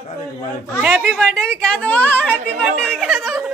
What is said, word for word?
Happy birthday भी कह दो, हैप्पी बर्थडे भी कह दो।